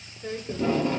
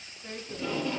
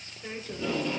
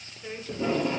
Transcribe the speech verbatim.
thirty